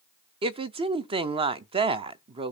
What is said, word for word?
If it's anything like that,